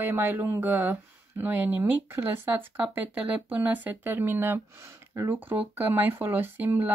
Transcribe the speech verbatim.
E mai lungă, nu e nimic, lăsați capetele până se termină lucru, că mai folosim la